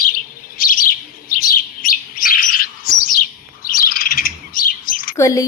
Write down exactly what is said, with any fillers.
कली